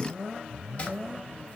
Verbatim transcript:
(no speech)